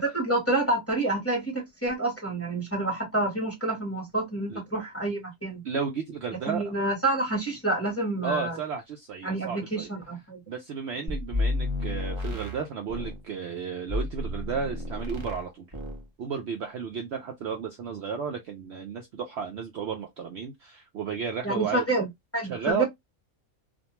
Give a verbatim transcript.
اعتقد لو طلعت على الطريق هتلاقي فيه تاكسيات اصلا، يعني مش هتبقى حتى في مشكله في المواصلات ان انت تروح اي مكان. لو جيت الغردقه لكن سعد حشيش لا، لازم اه سهل حشيش صحيح يعني صعب شويه. ابلكيشن او حاجه. بس بما انك بما انك آه، في الغردقه، فانا بقول لك آه، لو انت في الغردقه استعملي اوبر على طول. اوبر بيبقى حلو جدا حتى لو واخده سنه صغيره، لكن الناس بتوعها الناس بتوع اوبر محترمين، وبجاء الرحله يعني وعارف شغال حاجه شغال. شغال